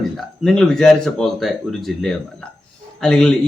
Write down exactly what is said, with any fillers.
ഇല്ല. നിങ്ങൾ വിചാരിച്ച പോലത്തെ ഒരു ജില്ലയൊന്നുമല്ല. അല്ലെങ്കിൽ